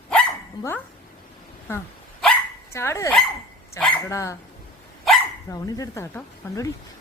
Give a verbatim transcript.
ഉമ്പാ ആ ചാട് ചാടടാ ബ്രൗണിൻ്റെ അടുത്താ കേട്ടോ കണ്ടോടി